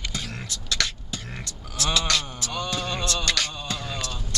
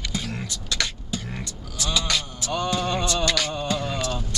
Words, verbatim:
Oh.